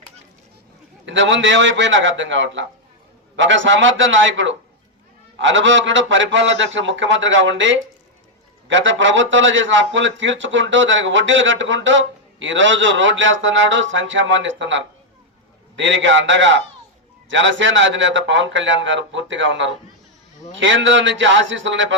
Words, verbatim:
ఇంతకుముందు ఏమైపోయి నాకు అర్థం కావట్లా. ఒక సమర్థ నాయకుడు, అనుభవకుడు, పరిపాలనా దక్ష ముఖ్యమంత్రిగా ఉండి గత ప్రభుత్వంలో చేసిన అప్పులు తీర్చుకుంటూ దానికి వడ్డీలు కట్టుకుంటూ ఈరోజు రోడ్లు వేస్తున్నాడు, సంక్షేమాన్ని ఇస్తున్నారు. దీనికి అండగా జనసేన అధినేత పవన్ కళ్యాణ్ గారు పూర్తిగా ఉన్నారు. కేంద్రం నుంచి ఆశీస్సులనే